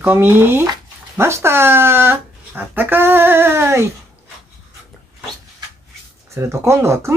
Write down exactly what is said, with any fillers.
込みました。あったかーい。すると今度は